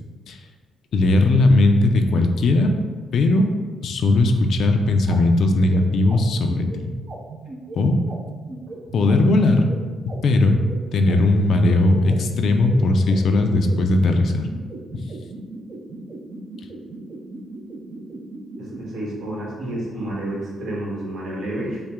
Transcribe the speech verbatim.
Leer la mente de cualquiera, pero solo escuchar pensamientos negativos sobre ti. O poder volar, pero tener un mareo extremo por seis horas después de aterrizar. Es que seis horas y es un mareo extremo, no es un mareo leve.